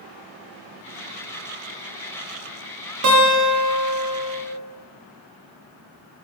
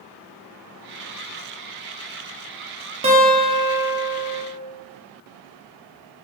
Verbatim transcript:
(no speech)